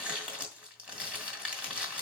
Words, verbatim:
(no speech)